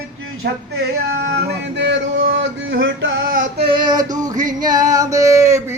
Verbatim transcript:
ਛੱਤਿਆਂ ਦੇ ਰੋਗ ਹਟਾਤੇ ਦੁਖੀਆਂ ਦੇ